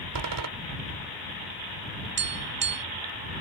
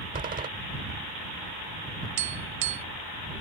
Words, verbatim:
(no speech)